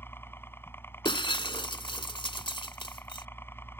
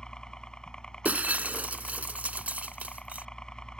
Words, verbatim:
(no speech)